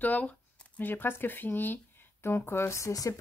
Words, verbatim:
octobre, mais j'ai presque fini. Donc, euh, c'est